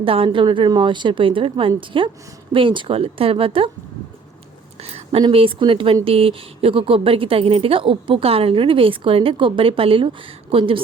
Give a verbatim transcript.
దాంట్లో ఉన్నటువంటి మాయిశ్చర్ పోయిన తర్వాత మంచిగా వేయించుకోవాలి. తర్వాత మనం వేసుకున్నటువంటి ఈ యొక్క కొబ్బరికి తగినట్టుగా ఉప్పు కారం వేసుకోవాలంటే కొబ్బరి పల్లీలు కొంచెం